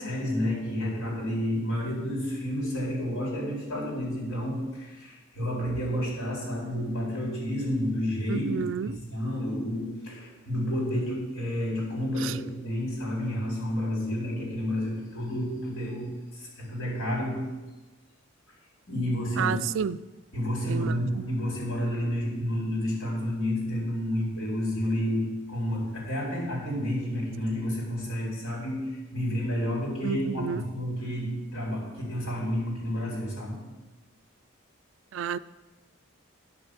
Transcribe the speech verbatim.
séries, né, que retrata ali, a maioria dos filmes, séries que eu gosto é dos Estados Unidos, então eu aprendi a gostar, sabe, do patriotismo, do jeito que Uhum. eles são, do, do poder que, é, de compra que eles têm, sabe, em relação ao Brasil, né, que aqui no Brasil tudo, tudo, é, é tudo é caro, e você, Ah, sim, e você, eu morando, imagino. e você morando ali nos, no- nos Estados Unidos, tendo um empregozinho ali, como até aten- atendente de McDonald's, você consegue, sabe, viver melhor do que uma Uhum. pessoa que, traba, que tem um salário mínimo aqui no Brasil, sabe? Ah,